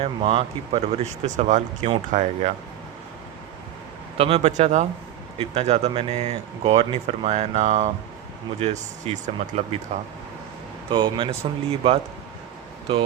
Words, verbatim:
माँ की परवरिश पे सवाल क्यों उठाया गया। तब मैं बच्चा था, इतना ज़्यादा मैंने गौर नहीं फरमाया, ना मुझे इस चीज़ से मतलब भी था। तो मैंने सुन ली बात,